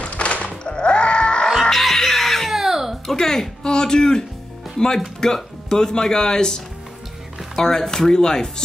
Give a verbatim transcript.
Okay. Oh, dude. My go both my guys are at three life.